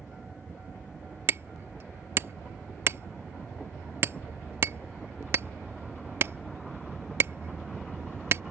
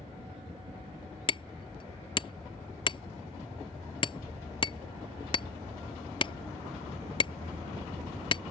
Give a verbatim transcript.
(no speech)